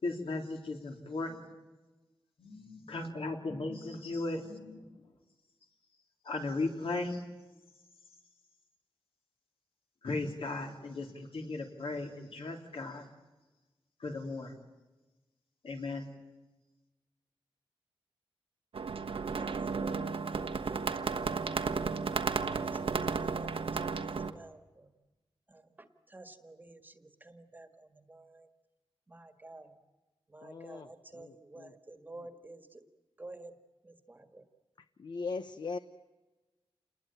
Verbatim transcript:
This message is important. Come back and listen to it on the replay. Praise God and just continue to pray and trust God for the more. Amen. Tasha Marie, if she was coming back on the line, my God, my mm. God, I tell you what, the Lord is just, go ahead, Miss Barbara. Yes, yes.